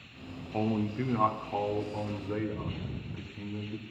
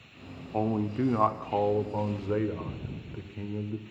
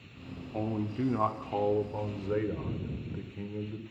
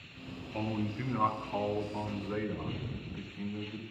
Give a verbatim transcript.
Only do not call upon Zadok, the king of the